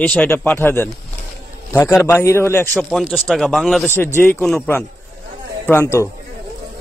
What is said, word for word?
এই শাড়িটা পাঠায় দেন। ঢাকার বাহিরে হলে একশো পঞ্চাশ টাকা, বাংলাদেশের যে কোনো প্রান্ত প্রান্ত